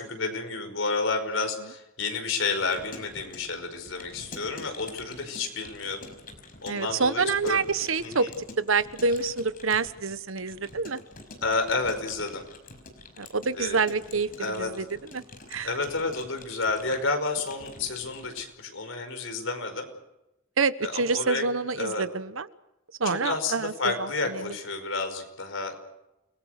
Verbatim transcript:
Çünkü dediğim gibi bu aralar biraz yeni bir şeyler, bilmediğim bir şeyler izlemek istiyorum ve o türü de hiç bilmiyorum. Evet, Ondan son dolayı hiç böyle. dönemlerde Hı şeyi hı. çok çıktı, belki duymuşsundur, Prens dizisini izledin mi? Eee, evet izledim. Ha, o da Eee, güzel ve keyifli bir evet. diziydi, değil mi? Evet, evet o da güzeldi. Ya galiba son sezonu da çıkmış. Onu henüz izlemedim. Evet, Eee, ama üçüncü oraya sezonunu evet. izledim ben. Çünkü Sonra, aslında eee, sezon farklı finali. yaklaşıyor birazcık daha.